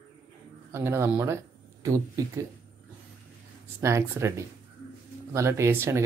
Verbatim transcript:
അങ്ങനെ നമ്മുടെ ടൂത്ത് പിക്ക് snacks ready. നല്ല ടേസ്റ്റാണ്.